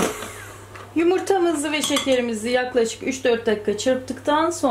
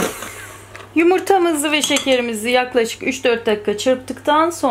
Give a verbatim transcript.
Yumurtamızı ve şekerimizi yaklaşık üç dört dakika çırptıktan sonra